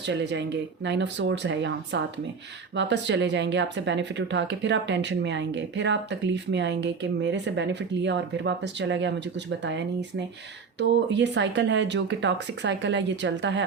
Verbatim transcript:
चले जाएंगे, nine of swords है यहाँ साथ में, वापस चले जाएंगे आपसे बेनिफिट उठा के, फिर आप टेंशन में आएंगे, फिर आप तकलीफ़ में आएंगे कि मेरे से बेनिफिट लिया और फिर वापस चला गया, मुझे कुछ बताया नहीं इसने। तो ये साइकिल है जो कि टॉक्सिक साइकिल है, ये चलता है